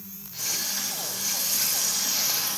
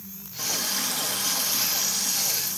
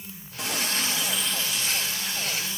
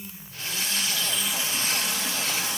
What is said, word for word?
(no speech)